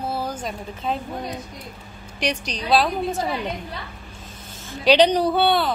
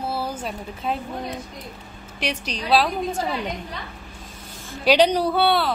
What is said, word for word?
मोमोज आमे खाइबू tasty wow momos तो भल लगे एडा नुह।